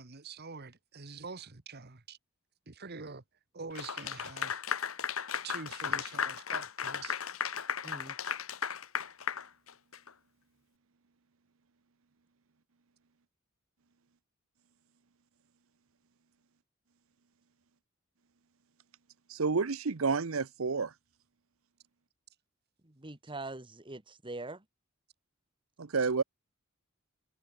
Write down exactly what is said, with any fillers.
that solid is also charged. You're pretty well always going to have two fully charged batteries. Mm. So what is she going there for? Because it's there. Okay, well,